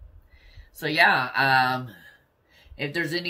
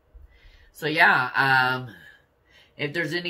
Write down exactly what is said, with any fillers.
So yeah, um, if there's any